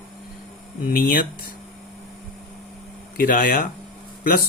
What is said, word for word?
नियत किराया प्लस